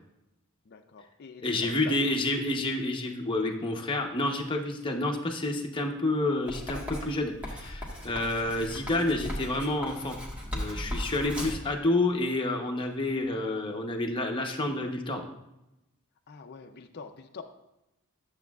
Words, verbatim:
D'accord et et Et tu j'ai vu des et j'ai et j'ai et j'ai vu ouais, avec mon frère non, j'ai pas vu Zidane. Non, c'est pas c'est c'était un peu, heu, j'étais un peu plus jeune. Heu, Zidane, j'étais vraiment enfant. Heu, je suis je suis allé plus ado et heu, on avait, heu, on avait la l'Ashland Biltord. Ah ouais, Wiltord, Wiltord.